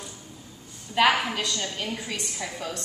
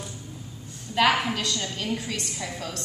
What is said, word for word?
that condition of increased kyphosis